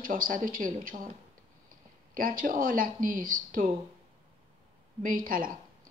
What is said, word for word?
چهارصد و چهل و چهار بود. گرچه آلت نیست تو می طلب،